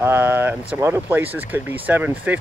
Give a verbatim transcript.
Uh, and some other places could be seven fifty.